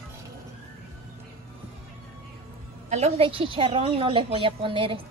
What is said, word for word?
A los de chicharrón no les voy a poner